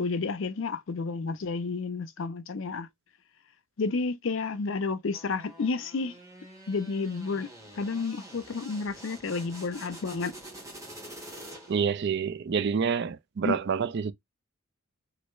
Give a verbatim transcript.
Jadi akhirnya aku juga yang ngerjain segala macam ya. Jadi kayak nggak ada waktu istirahat. Iya sih, jadi burn kadang aku ter ngerasanya kayak lagi burn out banget. Iya sih, jadinya berat banget sih.